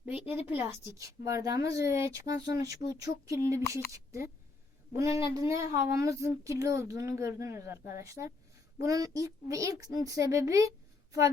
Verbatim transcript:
bekledi plastik bardağımız ve çıkan sonuç bu. Çok kirli bir şey çıktı. Bunun nedeni havamızın kirli olduğunu gördünüz arkadaşlar. Bunun ilk ve ilk sebebi